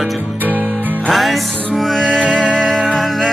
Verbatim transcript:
I swear